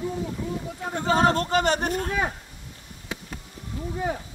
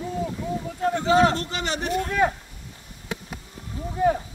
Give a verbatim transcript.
못 가면 안 돼.